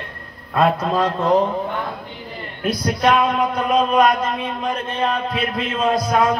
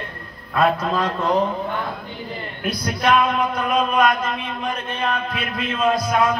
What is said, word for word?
आत्मा को। इसका मतलब आदमी मर गया फिर भी वह शांत